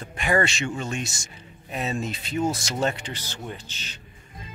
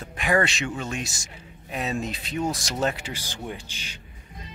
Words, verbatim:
the parachute release and the fuel selector switch.